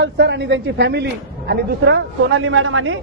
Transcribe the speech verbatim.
sir आणि त्यांची family आणि दुसरं सोनाली मॅडम आणि